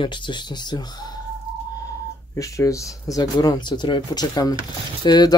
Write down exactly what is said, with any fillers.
czy coś w tym stylu. Jeszcze jest za gorąco, trochę poczekamy. Yy,